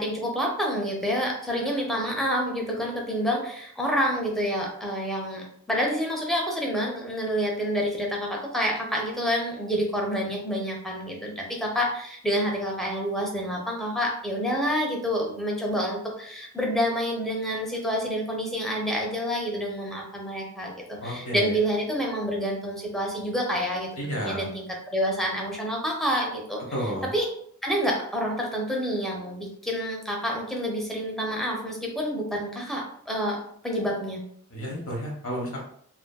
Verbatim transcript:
Yang cukup lapang gitu ya, seringnya minta maaf gitu kan ketimbang orang gitu ya, eee, yang padahal di sini maksudnya aku sering banget ngeliatin dari cerita Kakak tuh kayak Kakak gitu kan jadi korbannya kebanyakan gitu. Tapi Kakak dengan hati Kakak yang luas dan lapang, Kakak ya udahlah gitu mencoba untuk berdamai dengan situasi dan kondisi yang ada ajalah gitu dan memaafkan mereka gitu. Dan Oke. pilihan itu memang bergantung situasi juga Kak ya gitu tentunya dan Iya. tingkat kedewasaan emosional Kakak gitu. Betul. Tapi ada nggak orang tertentu nih yang bikin Kakak mungkin lebih sering minta maaf meskipun bukan Kakak, eee, penyebabnya? Iya itu ya, kalau misal